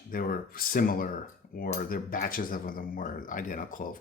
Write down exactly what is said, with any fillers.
they were similar, or their batches of them were identical, of